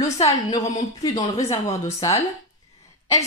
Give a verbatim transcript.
L'eau sale ne remonte plus dans le réservoir d'eau sale. Elle